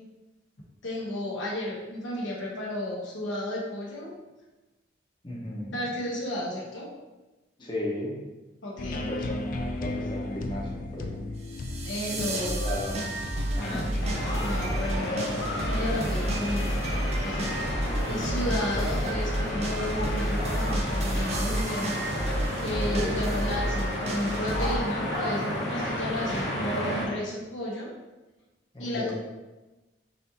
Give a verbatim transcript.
Tengo, ayer mi familia preparó sudado de pollo. Ujú. ¿Sabes qué es el sudado, cierto? Sí, Ok. una persona cuando está en el gimnasio, por ejemplo, Eh, que no, está... ajá. No, por ejemplo, en el río común. El sudado es como, ¿cómo se llama? Que digamos la hacen con proteína, puede ser más que todo lo hacen con res o pollo y la, co- Ok,